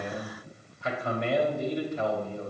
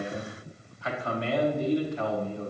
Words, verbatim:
I command thee to tell me of